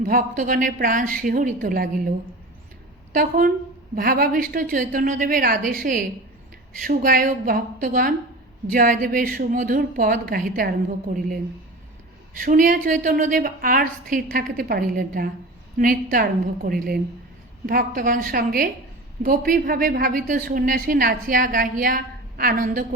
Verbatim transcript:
ভক্তগণের প্রাণ শিহরিত লাগিল। তখন ভাবাবিষ্ট চৈতন্যদেবের আদেশে সুগায়ক ভক্তগণ জয়দেবের সুমধুর পদ গাহিতে আরম্ভ করিলেন। শুনিয়া চৈতন্যদেব আর স্থির থাকিতে পারিলেন না, নৃত্য আরম্ভ করিলেন। ভক্তগণ সঙ্গে গোপীভাবে ভাবিত সন্ন্যাসী নাচিয়া গাহিয়া আনন্দ